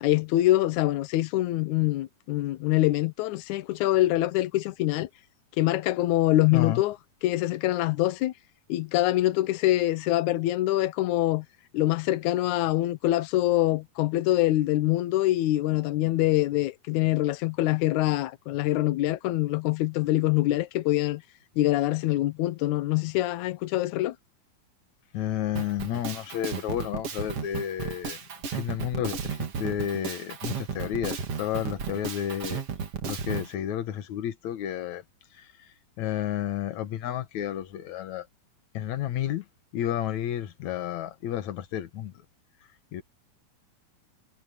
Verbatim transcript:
hay estudios, o sea, bueno, se hizo un, un, un- un elemento, no sé si has escuchado el reloj del juicio final, que marca como los No. minutos que se acercan a las doce y cada minuto que se, se va perdiendo es como lo más cercano a un colapso completo del, del mundo y bueno, también de, de- que tiene relación con la guerra, con la guerra nuclear, con los conflictos bélicos nucleares que podían llegar a darse en algún punto. No, no sé si has has escuchado de ese reloj. Eh, no, no sé, pero bueno, vamos a ver, de fin del mundo existe muchas teorías. Estaban las teorías de los que, seguidores de Jesucristo que eh, opinaban que a los, a la- en el año mil iba a morir, la, iba a desaparecer el mundo. Y